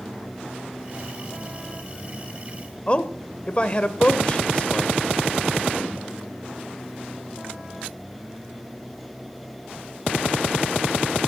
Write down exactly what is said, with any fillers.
Oh, if I had a boat.